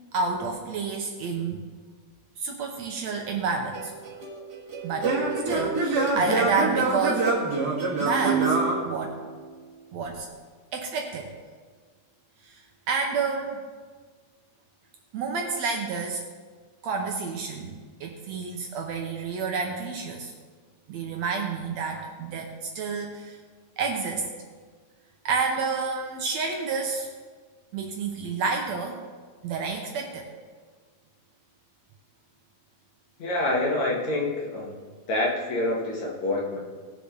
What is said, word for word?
out of place in superficial environments. But still, I adapt because that's what what's expected. And uh, moments like this conversation, it feels uh, very rare and precious. They remind me that death still exists. And um, sharing this makes me feel lighter than I expected. Yeah, you know, I think um, that fear of disappointment